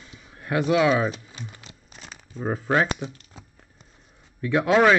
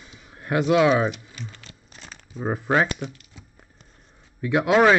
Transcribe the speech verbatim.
Hazard. Refractor. We got orange.